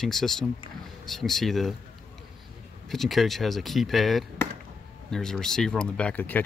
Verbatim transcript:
system. So you can see the pitching coach has a keypad. There's a receiver on the back of the catcher.